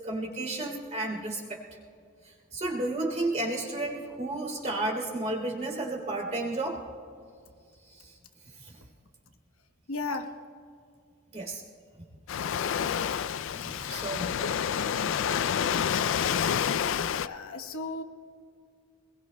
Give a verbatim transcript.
communication and respect. So, do you think any student who start a small business as a part-time job? Yeah, Yes. So, yeah. So